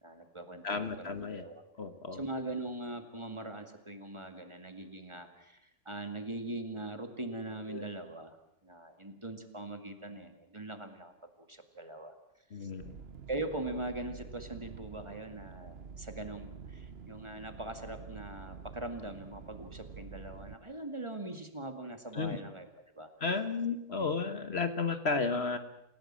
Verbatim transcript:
Na Tama, nagkukuwentuhan tama yan. sa Oo. mga gano'ng, ah, pamamaraan sa tuwing umaga na nagiging, ah, ah, nagiging, ah, routine na naming dalawa na yun dun sa pamamagitan na yun, eh, dun lang kami nakapag-usap dalawa. Hmm. Kayo po may mga gano'ng sitwasyon din po ba kayo na sa gano'ng yung, ah, napakasarap na pakiramdam na makapag-usap kayong dalawa na kayong dalawang misis mo habang nasa bahay Hmm. lang kayo, 'di ba? Um, oo, lahat naman tayo, ah